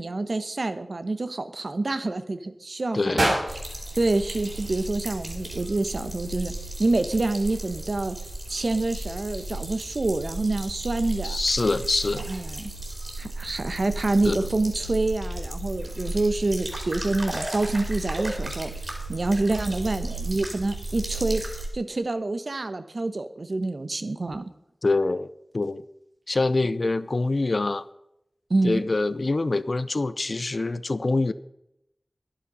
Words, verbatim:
你要再晒的话，那就好庞大了，那个需要好大。对，是就比如说像我们，我记得小时候就是你每次晾衣服，你都要牵个绳儿，找个树，然后那样拴着。是是。嗯，还还还怕那个风吹呀、啊，然后有时候是比如说那种高层住宅的时候，你要是晾到外面，你可能一吹就吹到楼下了，飘走了，就那种情况。对对，像那个公寓啊，嗯、这个因为美国人住其实住公寓。